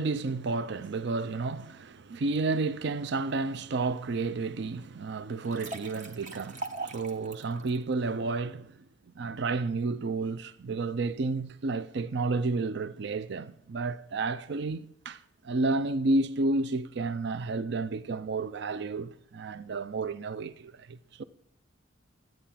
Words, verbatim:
It is important because you know fear it can sometimes stop creativity uh, before it even becomes. So some people avoid uh, trying new tools because they think like technology will replace them, but actually uh, learning these tools it can uh, help them become more valued and uh, more innovative, right? So